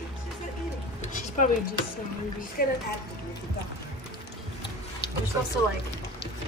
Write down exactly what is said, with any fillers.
She's probably just so hungry. She's gonna add the stuff. We're supposed to like